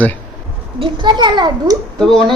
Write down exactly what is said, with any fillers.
তবে অনেক